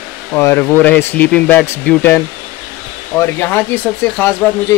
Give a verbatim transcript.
और वो रहे स्लीपिंग बैग्स ब्यूटेन। और यहाँ की सबसे ख़ास बात मुझे